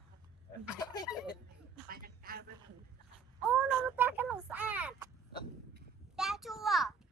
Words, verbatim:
ô nó ta cái lẩu sạn cha chua